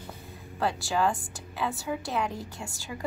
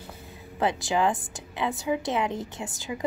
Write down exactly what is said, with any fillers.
But just as her daddy kissed her goodbye,